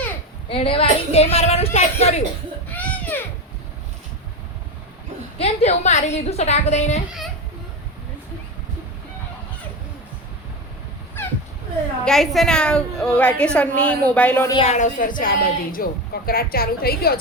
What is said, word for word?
એડે વાળી તે મારવાનું સ્ટાર્ટ કર્યું. કેમ તે હું મારી લીધું સટાક દઈને? ગાઈસ છે ને વેકેશનની મોબાઈલોની આડઅસર છે આ બધી. જો કકરાટ ચાલુ થઈ ગયો.